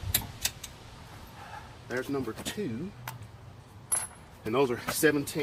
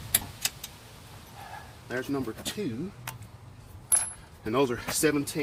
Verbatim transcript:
There's number two. And those are seventeen.